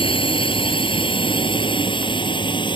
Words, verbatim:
(no speech)